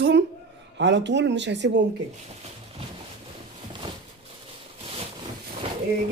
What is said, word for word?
هم على طول، مش هسيبهم كده.